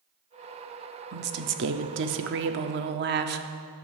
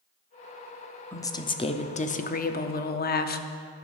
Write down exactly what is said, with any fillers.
Constance gave a disagreeable little laugh.